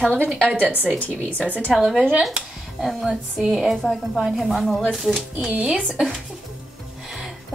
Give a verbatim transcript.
television. Oh, it did say T V, so it's a television. And let's see if I can find him on the list with ease.